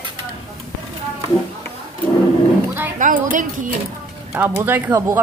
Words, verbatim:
난 오뎅 튀김. 아 모자이크가 뭐가